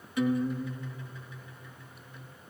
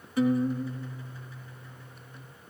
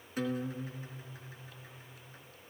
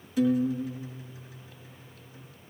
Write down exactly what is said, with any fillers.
(no speech)